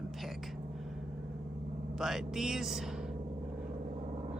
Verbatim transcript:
pick. But these